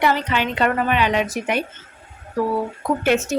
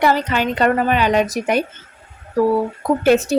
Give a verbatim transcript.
আমি খাইনি কারণ আমার অ্যালার্জি, তাই। তো খুব টেস্টি